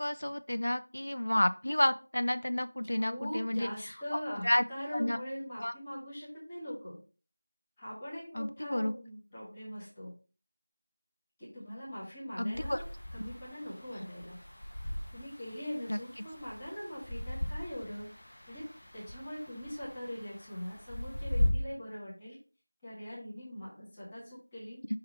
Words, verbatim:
असं होते ना, की माफी मागताना त्यांना कुठे ना कुठे खूप म्हणजे जास्त अपराधीपणा अहंकारामुळे किंवा माफी मागू शकत नाही लोकं. हा पण एक अगदी मोठा बरोबर. प्रॉब्लेम असतो. की तुम्हाला माफी अगदी मागायला बरोबर. कमीपणा नको वाटायला. तुम्ही केली आहे ना चूक, मग नक्कीच. मागा ना माफी. त्यात काय एवढं? म्हणजे त्याच्यामुळे तुम्ही स्वतः रिलॅक्स होणार. समोरच्या व्यक्तीलाही बरं वाटेल, की "अरे यार, हिने मा स्वतः चूक केली,